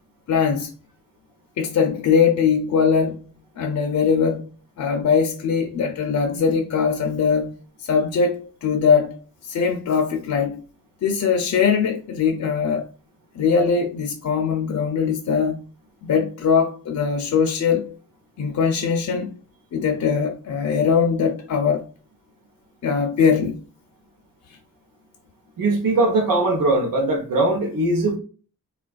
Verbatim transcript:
plans. It's the great equaler and uh, wherever uh, basically that luxury cars and uh, subject to that same traffic light. This uh, shared re- uh, really this common grounded is the bedrock to the social inconstitution with that uh, uh, around that our uh, peer. You speak of the common ground, but the ground is